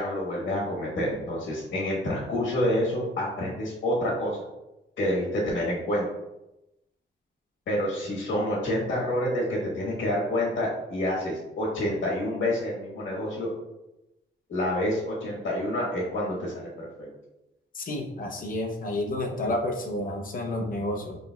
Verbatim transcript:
lo vuelves a cometer. Entonces, en el transcurso de eso, aprendes otra cosa que debiste tener en cuenta. Pero si son ochenta errores del que te tienes que dar cuenta y haces ochenta y una veces el mismo negocio, la vez ochenta y uno es cuando te sale perfecto. Sí, así es. Ahí es donde está la perseverancia en los negocios.